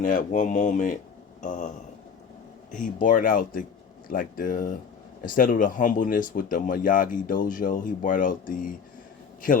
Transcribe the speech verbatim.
At one moment, uh, he brought out the, like the, instead of the humbleness with the Miyagi Dojo, he brought out the killer